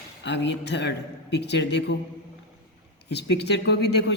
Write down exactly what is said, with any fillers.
अब ये third picture देखो, इस पिक्चर को भी देखो